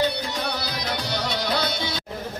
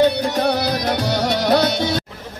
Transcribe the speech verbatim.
(no speech)